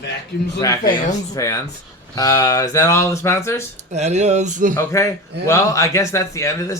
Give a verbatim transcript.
Vacuums, Vacuums and fans. fans. Uh, is that all the sponsors? That is. Okay. Yeah. Well, I guess that's the end of this